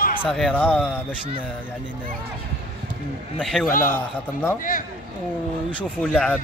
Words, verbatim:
صغيره باش يعني نحيو على خاطرنا ويشوفوا اللعب